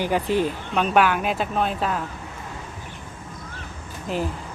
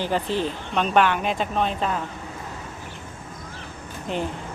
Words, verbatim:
นี่ก็สิบางๆเนี่ยจักหน่อยจ้านี่